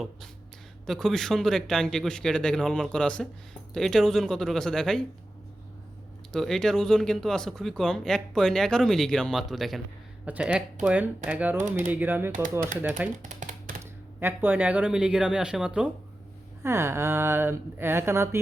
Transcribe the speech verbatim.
তো খুবই সুন্দর একটা আংটি একুশ ক্যারেট দেখেন হলমার্ক করা আছে। তো এটার ওজন কতটুকু আছে দেখাই। তো এটার ওজন কিন্তু আছে খুবই কম, এক পয়েন্ট এগারো মিলিগ্রাম মাত্র দেখেন। আচ্ছা এক পয়েন্ট এগারো মিলিগ্রামে কত আসে দেখাই। এক পয়েন্ট এগারো মিলিগ্রামে আসে মাত্র হ্যাঁ এক আনা তিন